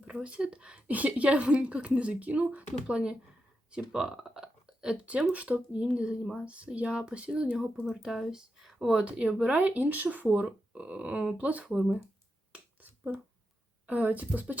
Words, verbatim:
просит. Я его никак не закину. Ну, в плане, типа, эту тему, щоб їм не займатися. Я постійно до нього повертаюсь. От, і обираю інші фор... платформи. Супер. Е, типу, спочатку